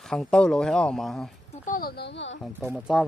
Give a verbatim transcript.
hàng tơ lối hay mà hàng tơ lối mà hàng tơ mà ra